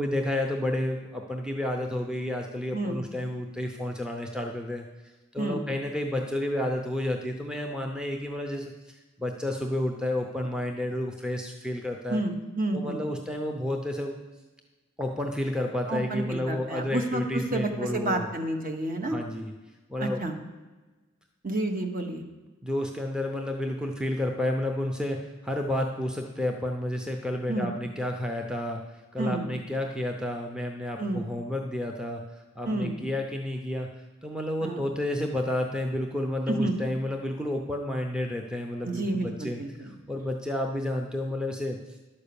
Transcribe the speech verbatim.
कोई देखा जाए तो बड़े अपन की भी आदत हो गई है आजकल, ये अपन हुँ, उस टाइम उठते ही फ़ोन चलाना स्टार्ट कर दें, तो मतलब हुँ, कहीं न कहीं बच्चों की भी आदत हो जाती है। तो मेरा मानना ये है कि मतलब जैसे बच्चा सुबह उठता है ओपन माइंडेड और फ्रेश फ़ील करता है, हुँ, हुँ, तो मतलब हुँ। उस टाइम वो बहुत ऐसे ओपन फ़ील कर पाता है कि ओपन फ़ील मतलब वो करता है, अदर उस वक़्त एक्टिविटीज़ उससे में बच्चे से इन्वॉल्व बात हो। करनी चाहिए, है ना? हाँ जी, मतलब अच्छा, जी, जी, बोलिए। जो उसके अंदर मतलब बिल्कुल फ़ील कर पाए, मतलब उनसे हर बात पूछ सकते हैं अपन। म जैसे कल बेटा हुँ, आपने क्या खाया था? कल हुँ, आपने क्या किया था? मैम ने आपको हुँ, होमवर्क दिया था, आपने हुँ, किया कि नहीं किया? तो मतलब वो हाँ। तोते जैसे बताते हैं बिल्कुल, मतलब उस टाइम मतलब बिल्कुल ओपन माइंडेड रहते हैं मतलब जी, बिल्कुल बिल्कुल, बच्चे। बिल्कुल। और बच्चे आप भी जानते हो मतलब ऐसे